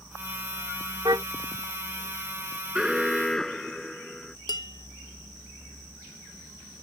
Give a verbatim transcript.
(no speech)